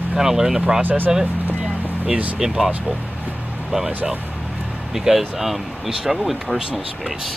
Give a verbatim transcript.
kind of learn the process of it yeah. is impossible by myself. Because um, we struggle with personal space.